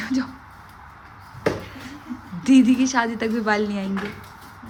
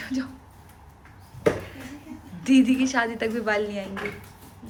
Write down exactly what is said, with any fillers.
दीदी की शादी तक भी बाल नहीं आएंगे।